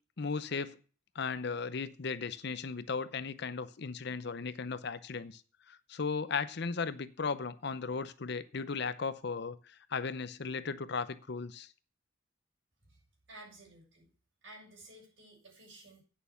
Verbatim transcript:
move safe and uh, reach their destination without any kind of incidents or any kind of accidents. So accidents are a big problem on the roads today due to lack of uh, awareness related to traffic rules. Absolutely. And the safety efficient